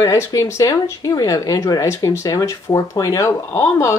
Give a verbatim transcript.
Ice cream sandwich. Here we have Android ice cream sandwich four point oh, almost